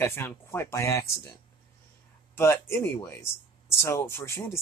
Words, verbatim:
I found quite by accident. But anyways, so for Fantasy